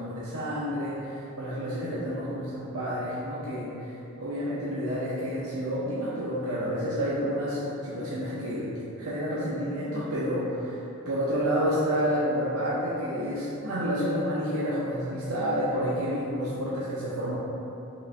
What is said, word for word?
de sangre o las relaciones que tenemos con nuestros padres, ¿no? Que obviamente lo ideal es que hayan sido óptimas, pero claro, a veces hay algunas situaciones que generan resentimientos, pero por otro lado está la contraparte, que es unas relaciones más ligeras con las amistades, por ahí que vínculos fuertes que se forman.